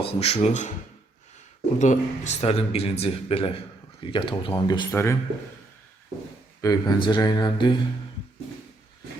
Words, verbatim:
Baxmışıq. Burada istərdim birinci belə yataq otağını göstərim. Böyük pəncərə iləndir.